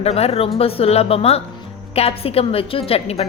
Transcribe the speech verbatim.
மாதிரி ரொம்ப சுலபமாக கேப்சிகம் வச்சு சட்னி பண்ண